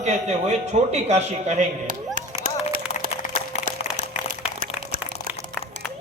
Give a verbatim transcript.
कहते हुए छोटी काशी कहेंगे।